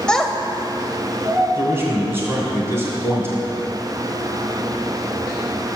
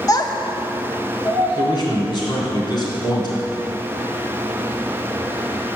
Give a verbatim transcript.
The Wishman was frankly disappointed.